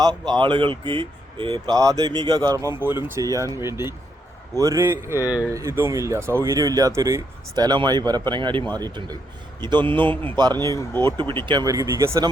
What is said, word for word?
ആ ആളുകൾക്ക് പ്രാഥമിക കർമ്മം പോലും ചെയ്യാൻ വേണ്ടി ഒരു ഇതുമില്ല, സൗകര്യമില്ലാത്തൊരു സ്ഥലമായി പരപ്പനങ്ങാടി മാറിയിട്ടുണ്ട്. ഇതൊന്നും പറഞ്ഞ് വോട്ട് പിടിക്കാൻ വേണ്ടി വികസനം